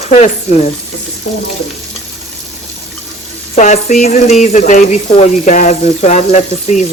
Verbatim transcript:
Christmas. This is full nobody. So I seasoned these a day before, you guys, and try to let the season